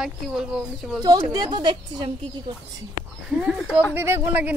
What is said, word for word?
কি বলবো কিছু বলতে চোখ দিয়ে তো দেখছিস আমি কি কি করছি চোখ দিয়ে দেখবো না